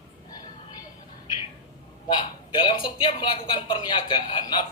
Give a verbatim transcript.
Nah, dalam setiap melakukan perniagaan,